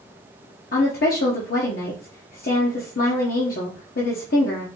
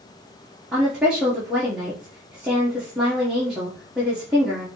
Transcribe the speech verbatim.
On the threshold of wedding nights stands the smiling angel with his finger